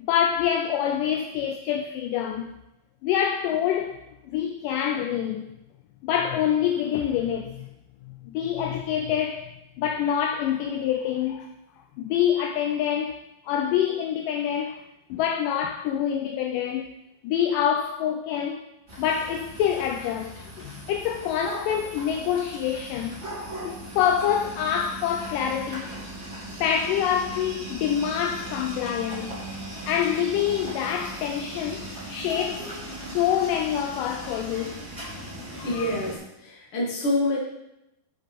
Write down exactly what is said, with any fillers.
but we have always tasted freedom. We are told we can dream, but only within limits. Be educated, but not intimidating. Be attendant or be independent, but not too independent. Be outspoken, but still adjust. It's a constant negotiation. Purpose asks for clarity, patriarchy demands compliance, and living in that tension shapes so many of our choices. Yes, and so many